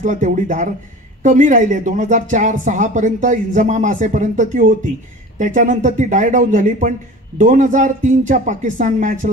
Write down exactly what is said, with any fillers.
तेवढी धार कमी राहिली आहे. दोन हजार चार सहा पर्यंत इंजमा मासेपर्यंत ती होती, त्याच्यानंतर ती डाय डाऊन झाली. पण दोन हजार तीनच्या पाकिस्तान मॅचला